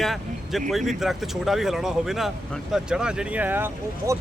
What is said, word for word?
ਜੇ ਕੋਈ ਵੀ ਦਰਖਤ ਛੋਟਾ ਵੀ ਹਿਲਾਉਣਾ ਹੋਵੇ ਨਾ ਤਾਂ ਜੜ੍ਹਾਂ ਜਿਹੜੀਆਂ ਆ ਉਹ ਬਹੁਤ